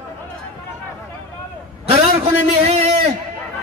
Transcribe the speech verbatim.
قرار خو نه